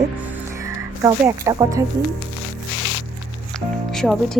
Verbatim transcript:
তবে একটা কথা কি, সবই ঠিক